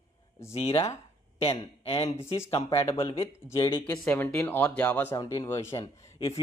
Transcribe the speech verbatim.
Zira ten, and this is compatible with J D K seventeen or Java seventeen version. If you